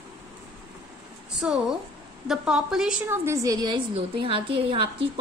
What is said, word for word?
So the population of this area is low. तो यहाँ के यहाँ की